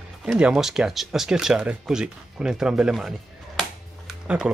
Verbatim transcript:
e andiamo a, schiacci a schiacciare così con entrambe le mani. Eccolo